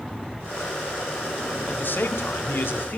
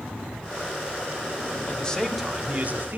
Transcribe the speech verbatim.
At the same time, he is a